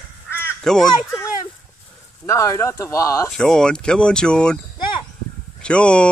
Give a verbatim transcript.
Come on. No, to him. No, not to us. Sean, come on, Sean. There. Sean.